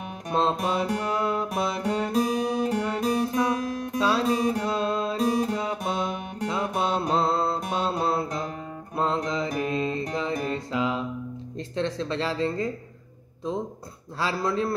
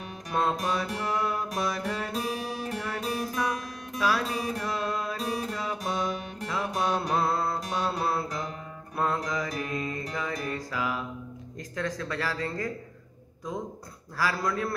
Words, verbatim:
मा पा धा पा धा नी धा नी सा सा नी धा नी धा पा धा पा मा पा मा गा मा गा रे गा रे सा। इस तरह से बजा देंगे तो हारमोनियम